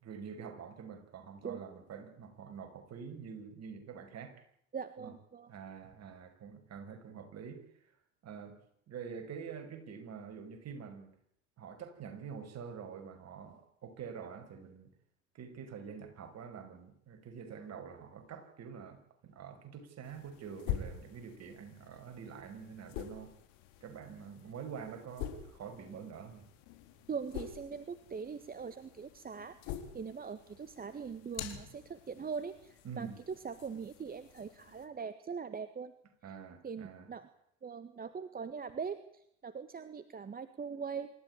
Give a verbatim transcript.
renew cái học bổng cho mình, còn không thôi là mình phải nộp nộp học phí như như những các bạn khác. Dạ vâng. À à cũng cảm thấy cũng hợp lý. À, rồi cái cái chuyện mà ví dụ như khi mà họ chấp nhận cái hồ sơ rồi mà họ ok rồi thì mình cái cái thời gian nhập học đó là mình cái thời gian đầu là họ có cấp kiểu là ở ký túc xá của trường hay là những cái điều kiện ăn ở đi lại như thế nào cho nó các bạn mới qua nó có khỏi bị bỡ ngỡ. Thường thì sinh viên quốc tế thì sẽ ở trong ký túc xá, thì nếu mà ở ký túc xá thì đường nó sẽ thuận tiện hơn ấy. Ừ. Và ký túc xá của Mỹ thì em thấy khá là đẹp, rất là đẹp luôn. À, thì à. Nó, vâng, nó cũng có nhà bếp, nó cũng trang bị cả microwave.